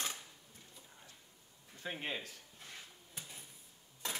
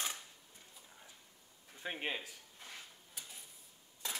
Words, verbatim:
The thing is,